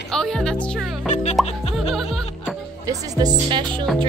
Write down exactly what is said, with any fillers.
Oh yeah, that's true. This is the special drink.